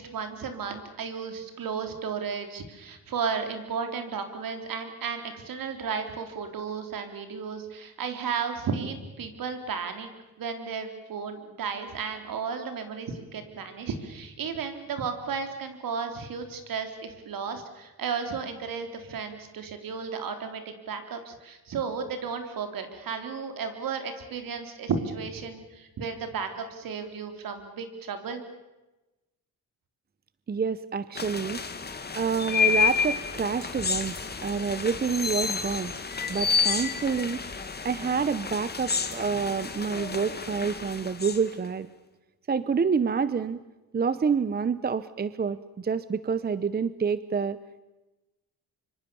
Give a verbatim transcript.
once a month. I use closed storage for important documents and an external drive for photos and videos. I have seen people panic when their phone dies and all the memories get vanished. Even the work files can cause huge stress if lost. I also encourage the friends to schedule the automatic backups so they don't forget. Have you ever experienced a situation where the backup saved you from big trouble? Yes, actually, uh, my laptop crashed once and everything was gone. But thankfully, I had a backup uh, my work files on the Google Drive. So I couldn't imagine losing month of effort just because I didn't take the